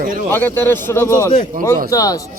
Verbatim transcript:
আগে তেরোশো পঞ্চাশ